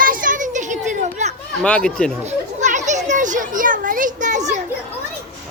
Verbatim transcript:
ما قلت لهم.